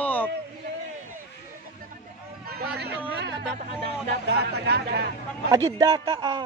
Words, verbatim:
Agid daka ah.